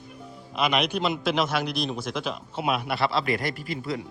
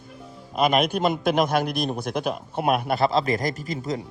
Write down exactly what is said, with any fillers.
อ่าไหนที่มันเป็นแนวทางดีๆหนุ่มเกษตรก็จะเข้ามานะครับอัปเดตให้พี่ๆเพื่อน